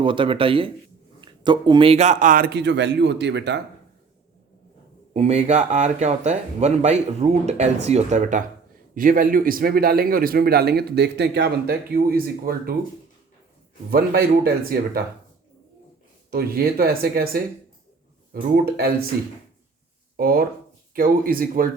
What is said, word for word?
होता है बेटा ये, तो ओमेगा आर की जो वैल्यू होती है बेटा, ओमेगा आर क्या होता है, one by root L C होता है बेटा। ये वैल्यू इसमें भी डालेंगे और इसमें भी डालेंगे तो देखते हैं क्या बनता है, Q is equal to one by root L C है बेटा। तो ये तो ऐसे कैसे रूट एल सी और क्यू इज इक्वल